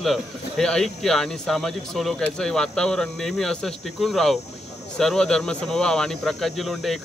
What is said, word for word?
हे ऐक्य आणि सामाजिक सलोख्याचं वातावरण नेहमी असंच टिकून राहो. सर्व धर्मसमभाव आणि प्रकाशजी लोंढे